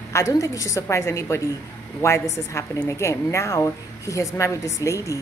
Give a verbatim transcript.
I don't think it should surprise anybody why this is happening again. Now he has married this lady